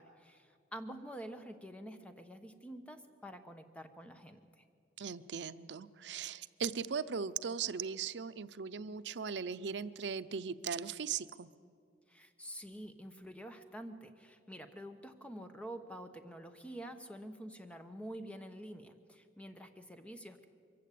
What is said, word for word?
Ambos modelos requieren estrategias distintas para conectar con la gente. Entiendo. ¿El tipo de producto o servicio influye mucho al elegir entre digital o físico? Sí, influye bastante. Mira, productos como ropa o tecnología suelen funcionar muy bien en línea, mientras que servicios